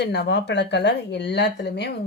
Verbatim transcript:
நவாப்பழ colour எல்லாத்துலயுமே